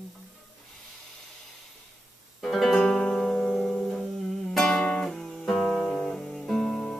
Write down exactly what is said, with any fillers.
(no speech)